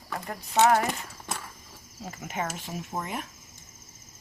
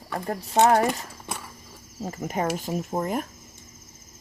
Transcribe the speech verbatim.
a good size in comparison for you.